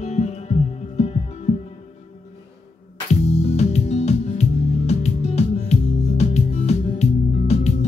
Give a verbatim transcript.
(no speech)